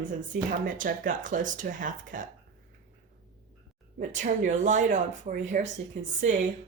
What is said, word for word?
and see how much I've got close to a half cup. I'm going to turn your light on for you here so you can see.